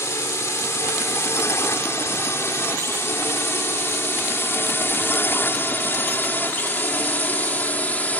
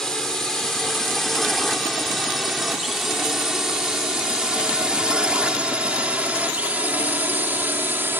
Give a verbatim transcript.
(no speech)